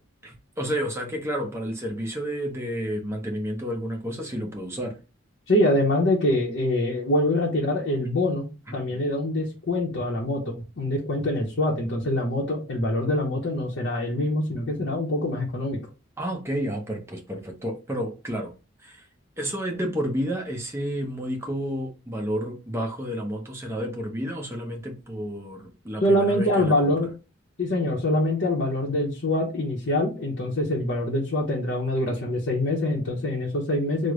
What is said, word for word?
O sea, o sea que claro, para el servicio de, de mantenimiento de alguna cosa sí lo puedo usar. Sí, además de que eh, vuelve a retirar el bono, también le da un descuento a la moto, un descuento en el SWAT. Entonces la moto, el valor de la moto no será el mismo, sino que será un poco más económico. Ah, ok, ah, pero, pues perfecto. Pero claro, ¿eso es de por vida? ¿Ese módico valor bajo de la moto será de por vida o solamente por la primera Solamente vez que al la compre? valor, sí señor, solamente al valor del SWAT inicial. Entonces el valor del SWAT tendrá una duración de seis meses. Entonces en esos seis meses